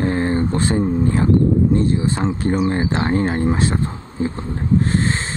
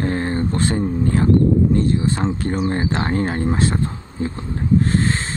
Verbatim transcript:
えー、ごせんにひゃくにじゅうさんキロメーター になりましたということで。